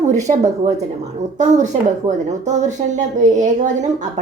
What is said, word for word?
പുരുഷ ബഹുവചനമാണ്. ഉത്തമ പുരുഷ ബഹുവചനം. ഉത്തമ പുരുഷൻ്റെ ഏകവചനം